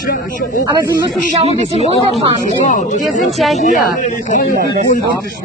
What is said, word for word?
Aber Sie müssen sich auch ein bisschen runterfahren. Wir sind ja hier.